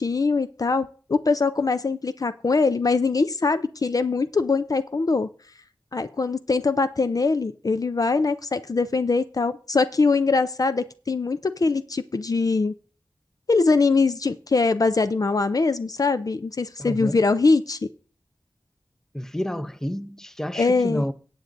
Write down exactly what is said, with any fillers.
certinho e tal, o pessoal começa a implicar com ele, mas ninguém sabe que ele é muito bom em taekwondo. Aí quando tentam bater nele, ele vai, né, consegue se defender e tal. Só que o engraçado é que tem muito aquele tipo de... Aqueles animes de... que é baseado em manhwa mesmo, sabe? Não sei se você viu Aham. Viral Hit. Viral Hit? Acho que É, não.